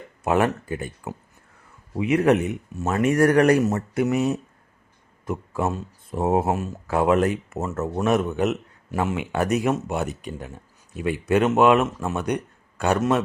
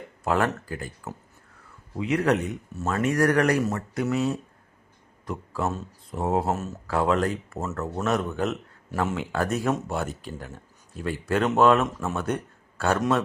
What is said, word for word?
பலன் கிடைக்கும். உயிர்களில் மனிதர்களை மட்டுமே துக்கம், சோகம், கவலை போன்ற உணர்வுகள் நம்மை அதிகம் பாதிக்கின்றன. இவை பெரும்பாலும் நமது கர்ம